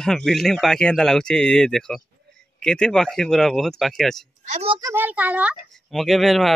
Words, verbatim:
building पाखे एंता लागुचे ये देखो केते पाखे पूरा बहुत पाखे अछि मोके भेल कालो मोके भेल